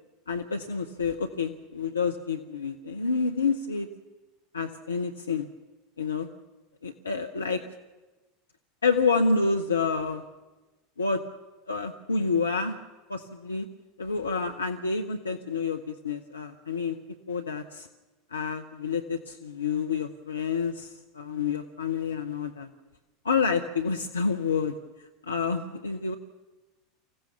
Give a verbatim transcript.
And the person will say, okay, we'll just give you it. And you didn't see it as anything, you know. It, uh, like everyone knows uh, what uh, who you are, possibly, every, uh, and they even tend to know your business. Uh, I mean, people that are related to you, your friends, um, your family, and all that. Unlike the Western world, uh, in the